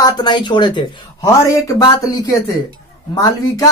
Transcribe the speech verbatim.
बात नहीं छोड़े थे, हर एक बात लिखे थे। मालविका